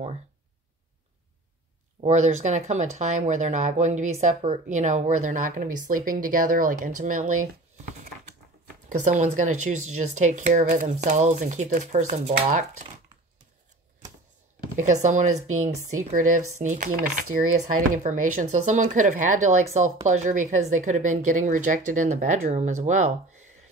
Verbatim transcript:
more. Or there's going to come a time where they're not going to be separate, you know, where they're not going to be sleeping together, like intimately. Because someone's going to choose to just take care of it themselves and keep this person blocked. Because someone is being secretive, sneaky, mysterious, hiding information. So someone could have had to like self-pleasure because they could have been getting rejected in the bedroom as well.